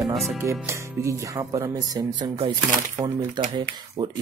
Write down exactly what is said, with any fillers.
बना सके, क्योंकि यहाँ पर हमें सैमसंग का स्मार्टफोन मिलता है और